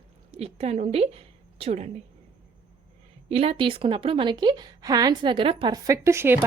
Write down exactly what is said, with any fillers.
ఇక్కడ నుండి చూడండి ఇలా తీసుకున్నప్పుడు మనకి హ్యాండ్స్ దగ్గర పర్ఫెక్ట్ షేప్